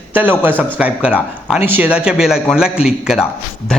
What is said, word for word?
तर लवकर सबस्क्राईब करा आणि शेजारच्या बेल आयकॉनला क्लिक करा.